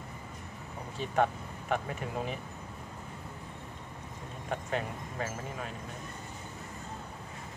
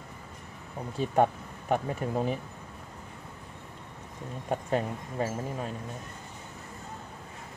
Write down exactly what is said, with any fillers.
เมื่อกี้ตัดตัดไม่ถึงตรงนี้ตรงนี้ตัดแบ่งแบ่งมานิดหน่อยนึงนะ